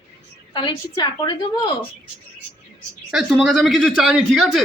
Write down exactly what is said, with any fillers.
তাহলে একটু চা করে দেবো? এই তোমার কাছে আমি কিছু চাইনি, ঠিক আছে?